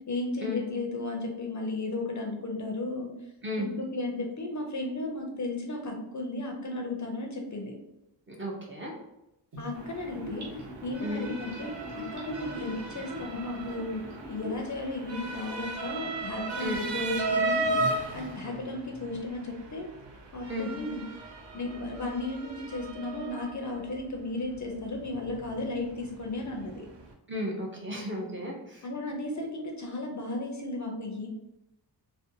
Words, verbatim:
ఏం హ్మ్. చెయ్యట్లేదు అని చెప్పి మళ్ళీ ఏదో ఒకటి అనుకుంటారు. హ్మ్. ఉంటుంది అని చెప్పి మా ఫ్రెండ్ మాకు తెలిసిన ఒక అక్కుంది. ఆ అక్కనడుగుతాను అని చెప్పింది. ఓకే. ఆ అక్కనడిగితే ఏమని హ్మ్. అడిగిందంటే, "అక్క నువ్వు నాకు హెల్ప్ చేస్తావా? నాకు ఎలా చేయాలో ఏం రాదక్క. హ్యాకథాన్‌కి హ్మ్. జోయిన్ అని హ్యాకథాన్‌కి జోయిన్" అని చెప్తే ఆ హ్మ్. అంటుంది, "నేను వ వన్ ఇయర్ నుంచి చేస్తున్నాను. నాకే రావట్లేదు. ఇంక మీరేం చేస్తారు? మీ వల్ల కాదు లైట్ తీసుకోండి" అని అన్నది. హ్మ్. ఓకే. ఓకే. అలా అనేసరికి ఇంక చాలా బాధేసింది మాకు.